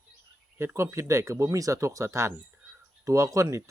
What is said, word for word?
เฮ็ดความผิดได้ก็บ่มีสะทกสะท้านตัวคนนี่